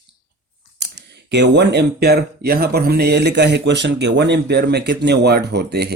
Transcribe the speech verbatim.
कि one ampere, यहाँ पर हमने ये लिखा है क्वेश्चन के वन एम्पियर में कितने वाट होते हैं।